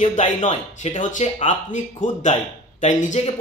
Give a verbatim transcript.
কেউ দায়ী নয়, সেটা হচ্ছে আপনি খুদ দায়ী। তাই নিজেকে